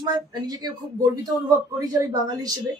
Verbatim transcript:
নিজেকে খুব গর্বিত অনুভব করি যে আমি বাঙালি হিসেবে।